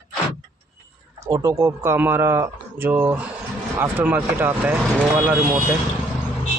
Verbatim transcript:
ऑटोकॉप का हमारा जो आफ्टर मार्केट आता है वो वाला रिमोट है।